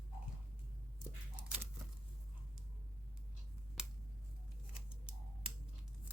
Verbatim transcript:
(no speech)